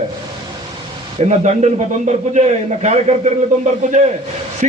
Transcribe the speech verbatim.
ಇನ್ನ ದಂಡನ ತೊಂದರೆ ಪೂಜೆ ಇನ್ನ ಕಾರ್ಯಕರ್ತರಿಗೆ ತೊಂದರೆ ಪೂಜೆ